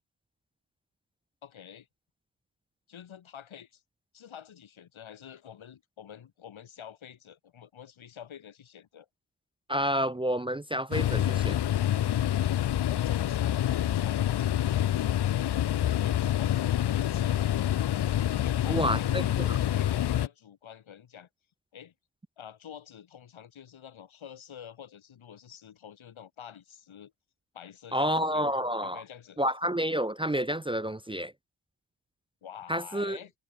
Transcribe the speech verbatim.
OK，就是他可以是他自己选择，还是我们我们我们消费者，我们我们属于消费者去选择？呃，我们消费者去选。哦，这个是蛮残酷的，因为什么呢？因此，因为他可哇，这个以可以根据一个主观可能讲，诶，啊、桌子通常就是那种褐色，或者是如果是石头，就是那种大理石，白色这样子，有有没有哦，这样子？哇，他没有，他没有这样子的东西耶。他哇，是诶。